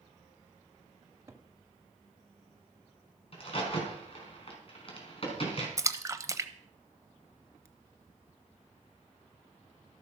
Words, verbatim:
(no speech)